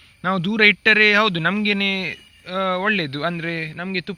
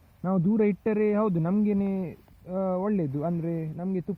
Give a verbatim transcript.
ನಾವು ದೂರ ಇಟ್ಟರೆ ಹೌದು ನಮಗೇನೆ ಒಳ್ಳೆಯದು, ಅಂದರೆ ನಮಗೆ ತುಪ್ಪ